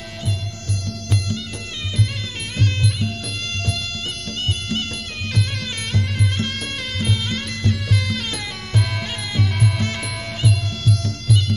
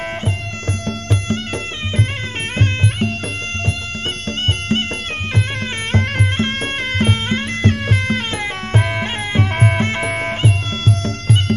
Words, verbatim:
(no speech)